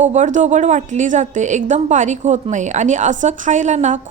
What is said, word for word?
ओबडधोबड वाटली जाते, एकदम बारीक होत नाही आणि असं खायला ना